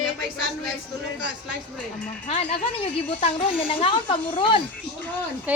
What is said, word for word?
Napay sandwich, tulong ka, slice bread. Amahan, asa ninyo gibutang ron? Nanangaon pa mo ron.